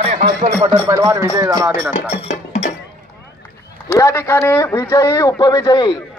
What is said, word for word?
Hustle Patel पैलवान विजयी झाला, अभिनंदन। या ठिकाणी विजयी उपविजयी